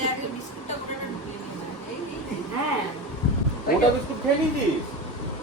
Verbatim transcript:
বিস্কুটটা ওটা ঢুকিয়ে নিয়ে হ্যাঁ ওটা বিস্কুট খেয়ে নিয়েছিস